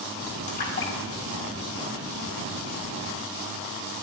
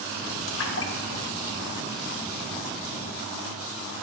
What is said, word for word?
(no speech)